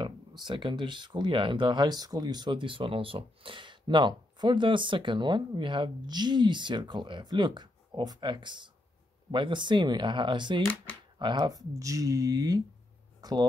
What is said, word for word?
secondary school, yeah, in the high school you saw this one also. Now for the second one we have G circle F, look, of X. By the same way I, I say I have G